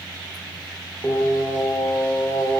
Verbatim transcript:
Oh.